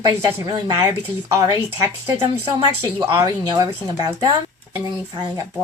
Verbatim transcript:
but it doesn't really matter because you've already texted them so much that you already know everything about them, and then you finally get bored.